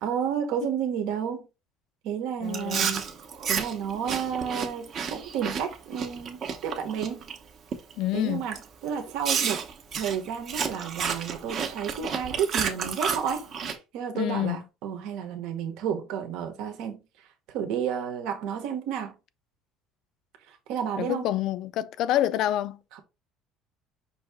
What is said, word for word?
Ờ, có rung rinh gì đâu. Thế là Ừm. thế là nó, ơ, cũng tìm cách, ừm, tiếp cận mình. Thế nhưng Ừm. mà tức là sau một thời gian rất là dài mà tôi đã thấy cứ ai thích mình là mình ghét họ ấy. Thế là tôi bảo Ừm. là "Ồ, hay là lần này mình thử cởi mở ra xem, thử đi, ơ, gặp nó xem thế nào." Thế là bà Rồi biết cuối không? cùng có có tới được tới đâu hông? Không.